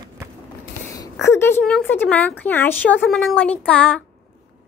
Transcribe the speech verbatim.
크게 신경 쓰지 마. 그냥 아쉬워서만 한 거니까.